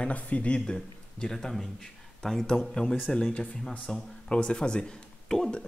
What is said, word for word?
na ferida diretamente, tá? Então, é uma excelente afirmação para você fazer. Toda,